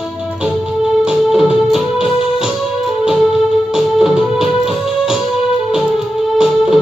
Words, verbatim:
(no speech)